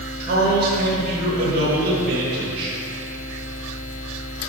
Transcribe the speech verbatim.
Charles had here a double advantage.